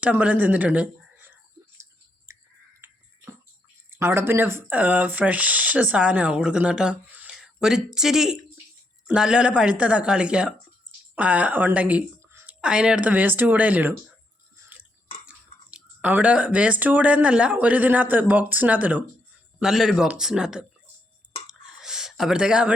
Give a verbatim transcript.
ഇഷ്ടംപോലെ തിന്നിട്ടുണ്ട്. അവിടെ പിന്നെ ഫ്രഷ് സാധനമാണ് കൊടുക്കുന്നത് കേട്ടോ. ഒരിച്ചിരി നല്ലപോലെ പഴുത്ത തക്കാളിക്ക ഉണ്ടെങ്കിൽ അതിനടുത്ത് വേസ്റ്റ് കൂടയിലിടും. അവിടെ വേസ്റ്റ് കൂടെ എന്നല്ല, ഒരു ഇതിനകത്ത് ബോക്സിനകത്ത് ഇടും, നല്ലൊരു ബോക്സിനകത്ത്. അപ്പോഴത്തേക്ക്